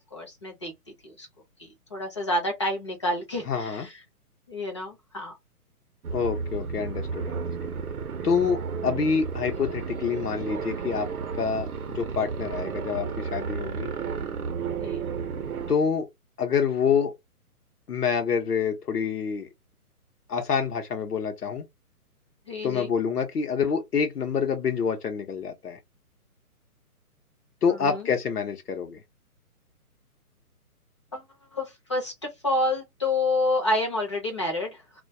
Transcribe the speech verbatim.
Course मैं देखती थी उसको कि थोड़ा सा ज्यादा टाइम निकाल के हाँ, हाँ। यू नो हाँ। Okay, okay, understood, understood. तो अभी हाइपोथेटिकली मान लीजिए कि आपका जो पार्टनर आएगा जब आपकी शादी होगी, जी। तो अगर वो मैं अगर थोड़ी आसान भाषा में बोलना चाहूँ, जी। तो मैं जी। बोलूँगा कि अगर वो एक नंबर का बिंज वॉचर निकल जाता है, तो आप हम्म। कैसे मैनेज करोगे? फर्स्ट ऑफ ऑल तो आई एम ऑलरेडी मैरिड,